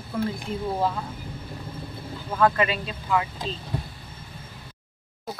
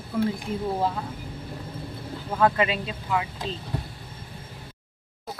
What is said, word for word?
को मिलती हो वहाँ वहाँ करेंगे पार्टी। तो